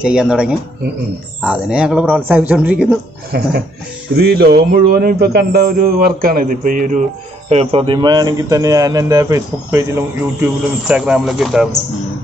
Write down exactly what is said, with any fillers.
ചെയ്യാൻ തുടങ്ങി. അതിനെ ഞങ്ങൾ പ്രോത്സാഹിപ്പിച്ചുകൊണ്ടിരിക്കുന്നു. ഇത് ഈ ലോകം മുഴുവനും ഇപ്പൊ കണ്ട ഒരു വർക്കാണ് ഇത്. ഇപ്പൊ ഈ ഒരു പ്രതിമയാണെങ്കിൽ തന്നെ ഞാൻ എൻ്റെ ഫേസ്ബുക്ക് പേജിലും യൂട്യൂബിലും ഇൻസ്റ്റാഗ്രാമിലൊക്കെ ഇട്ടായിരുന്നു.